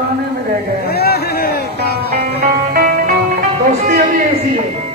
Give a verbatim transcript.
में रह गया। दोस्ती अभी ऐसी है।